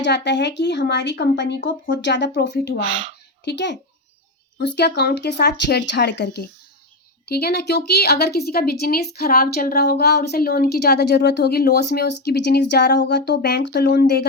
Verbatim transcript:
जाता है कि हमारी कंपनी को बहुत ज़्यादा प्रॉफिट हुआ है, ठीक है, उसके अकाउंट के साथ छेड़छाड़ करके, ठीक है ना। क्योंकि अगर किसी का बिजनेस खराब चल रहा होगा और उसे लोन की ज़्यादा ज़रूरत होगी, लॉस में उसकी बिजनेस जा रहा होगा, तो बैंक तो लोन देगा